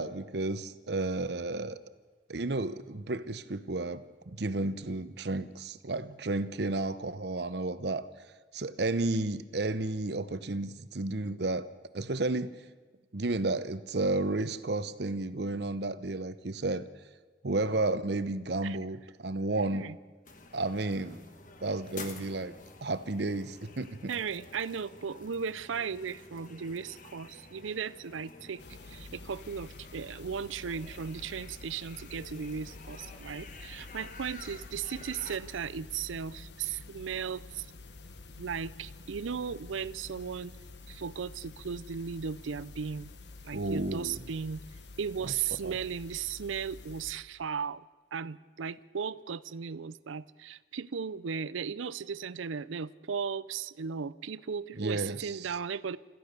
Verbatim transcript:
because uh, you know, British people are given to drinks, like drinking alcohol and all of that. So any any opportunity to do that, especially given that it's a race course thing going on that day, like you said, whoever maybe gambled and won, Harry, I mean, that's gonna be like happy days. Henry, I know, but we were far away from the race course. You needed to like take a couple of uh, one train from the train station to get to the race course, right? My point is the city center itself smelled like, you know, when someone forgot to close the lid of their bin, like your Oh, dustbin. It was that's bad. smelling. The smell was foul. And like what got to me was that people were, that you know, city center, there, there were pubs, a lot of people, people were sitting Yes. down, everybody